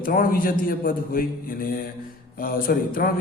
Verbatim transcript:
ત્રણ વિજાતીય પદ હોય એને સોરી ત્રણ